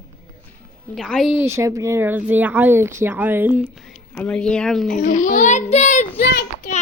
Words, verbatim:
guys আপনারা যে আয় খেয়ে আইন আমরা গিয়ে